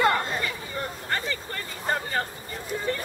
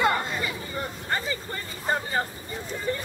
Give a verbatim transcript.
I think Quinn needs something else to do.